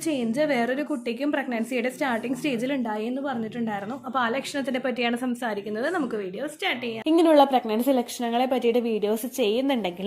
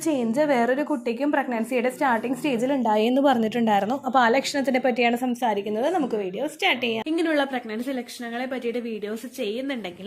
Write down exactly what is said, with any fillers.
Change വേറൊരു കുട്ടിക്കും പ്രഗ്നൻസിയുടെ starting സ്റ്റേജിൽ ഉണ്ടായി എന്ന് പറഞ്ഞിട്ടുണ്ടായിരുന്നു. അപ്പോൾ ആ ലക്ഷണത്തിനെ പറ്റിയാണ് സംസാരിക്കുന്നത്. നമുക്ക് വീഡിയോ സ്റ്റാർട്ട് ചെയ്യാം. ഇങ്ങനെയുള്ള പ്രഗ്നൻസി ലക്ഷണങ്ങളെ പറ്റിയിട്ട് വീഡിയോസ് ചെയ്യുന്നുണ്ടെങ്കിൽ